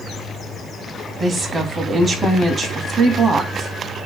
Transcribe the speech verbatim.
They scuffled inch by inch for three blocks